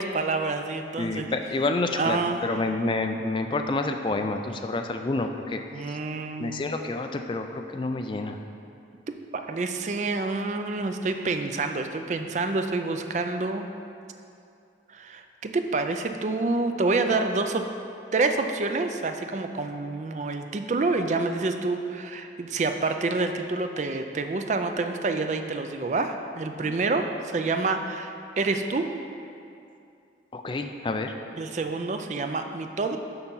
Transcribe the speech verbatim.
palabras, sí, Sí, entonces, pe igual unos chocolate, pero me ah, me me importa más el poema, tú sabrás alguno, porque me sé uno que mm, otro, pero creo que no me llena. parece, mm, estoy pensando, estoy pensando, estoy buscando. ¿Qué te parece tú? Te voy a dar dos o tres opciones, así como como el título, y ya me dices tú si a partir del título te, te gusta o no te gusta, y ya de ahí te los digo, ¿va? El primero se llama ¿Eres tú? Okey, a ver. El segundo se llama Mi todo.